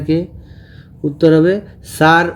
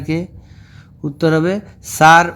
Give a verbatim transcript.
के उत्तर হবে স্যার